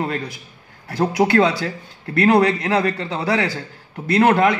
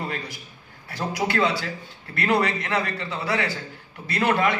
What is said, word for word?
વેગ હશે. ચોખ્ખી વાત છે કે બીનો વેગ એના વેગ કરતાં વધારે છે, તો બીનો ઢાળ